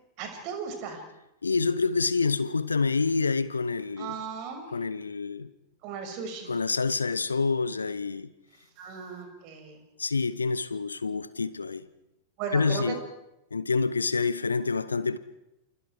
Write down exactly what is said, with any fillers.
¿A ti te gusta? Y yo creo que sí, en su justa medida, ahí con el, Ah, con el, con el con la sushi. salsa de soya y Ah, ok. sí, tiene su, su gustito ahí. Bueno, Pero creo que sí, entiendo que sea diferente bastante.